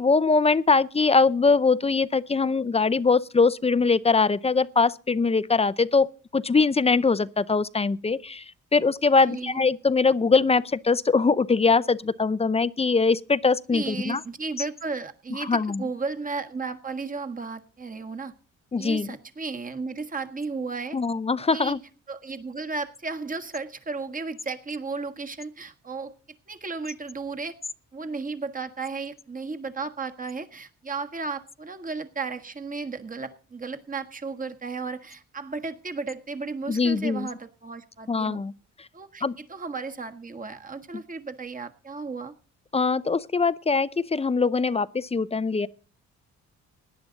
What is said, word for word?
वो मोमेंट था कि अब वो तो ये था कि हम गाड़ी बहुत स्लो स्पीड में लेकर आ रहे थे, अगर फ़ास्ट स्पीड में लेकर आते तो कुछ भी इंसिडेंट हो सकता था उस टाइम पे। फिर उसके बाद क्या जी। है, एक तो मेरा गूगल मैप से ट्रस्ट उठ गया, सच बताऊँ तो मैं कि अ, इस पे ट्रस्ट नहीं जी, करना। जी, बिल्कुल। ये देखो हाँ, गूगल मै मैप वाली जो आप बात कह रहे हो ना, जी। ये सच में मेरे साथ भी हुआ है हाँ। कि अ, ये गूगल मैप से आप जो सर्च करोगे एग्ज़ैक्टली वो लोकेशन अ, कितने किलोमीटर दूर है, वो नहीं बताता है या नहीं बता पाता है या फिर आपको ना गलत डायरेक्शन में द गलत गलत मैप शो करता है और आप भटकते-भटकते बड़ी जी, मुश्किल से जी। वहाँ तक पहुँच पाते हो। हाँ, तो अब ये तो हमारे साथ भी हुआ है। अब चलो फिर बताइए आप क्या हुआ? अ, तो उसके बाद क्या है कि फिर हम लोगों ने वापस यू टर्न लिया।